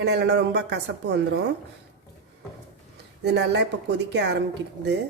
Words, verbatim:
ஏன்னா இல்லைன்னா ரொம்ப கசப்பு வந்துடும். இது நல்லா இப்போ கொதிக்க ஆரம்பிக்குது.